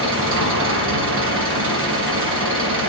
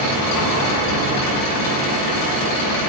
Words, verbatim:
(no speech)